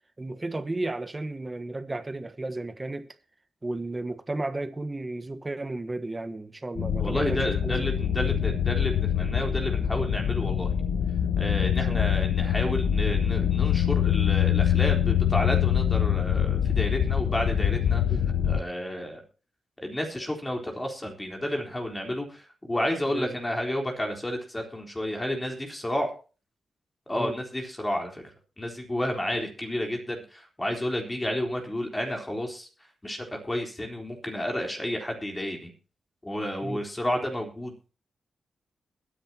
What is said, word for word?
المحيطة بيه علشان نرجع تاني الأخلاق زي ما كانت، والمجتمع ده يكون ذو قيم ومبادئ يعني إن شاء الله. والله نتمنى ده نشوف ده اللي ده اللي ده اللي بنتمناه، وده اللي بنحاول نعمله والله. آه، ان إن شاء الله. احنا نحاول ن- ن- ننشر ال- الاخلاق ب- بطريقه ما نقدر، آه، في دايرتنا وبعد دايرتنا. آه، الناس تشوفنا وتتاثر بينا، ده اللي بنحاول نعمله. وعايز اقول لك، مم. انا هجاوبك على سؤال انت سالته من شويه: هل الناس دي في صراع؟ اه، مم. الناس دي في صراع على فكره. الناس دي جواها معارك كبيره جدا. وعايز اقول لك، بيجي عليهم وقت يقول انا خلاص مش هبقى كويس تاني، وممكن اقرقش اي حد يضايقني. و- مم. والصراع ده موجود